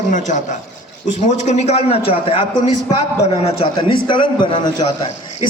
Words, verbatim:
करना चाहता है, उस मोच को निकालना चाहता है, आपको निष्पाप बनाना चाहता है, निष्कलंक बनाना चाहता है।